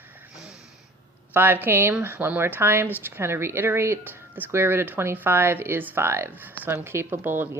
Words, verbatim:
five came one more time just to kind of reiterate. The square root of twenty-five is five, so I'm capable of